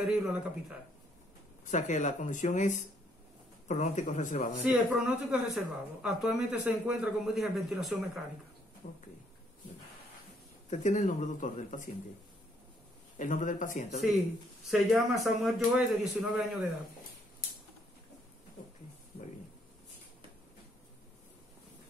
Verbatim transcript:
transferirlo a la capital. O sea que la condición es pronóstico reservado. Sí, el pronóstico es reservado. Actualmente se encuentra, como dije, en ventilación mecánica. Ok. ¿Usted tiene el nombre, doctor, del paciente? ¿El nombre del paciente? Sí, se llama Samuel Joel, de diecinueve años de edad. Ok, muy bien.